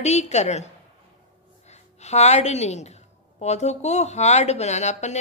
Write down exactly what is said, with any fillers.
हार्डीकरण, hardening, पौधों को hard बनाना। अपन ने